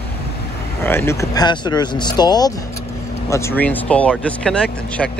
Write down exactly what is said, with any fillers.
All right, new capacitor is installed. Let's reinstall our disconnect and check that.